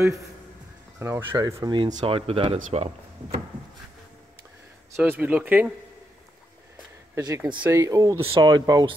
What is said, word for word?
roof, and I'll show you from the inside with that as well. So as we look in, as you can see, all the side bolts